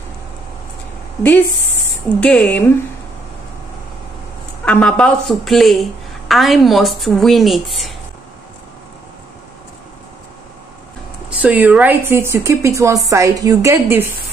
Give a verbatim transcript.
This game I'm about to play, I must win it. So you write it, you keep it one side, you get the